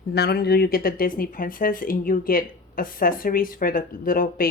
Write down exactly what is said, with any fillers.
Not only do you get the Disney princess, and you get accessories for the little baby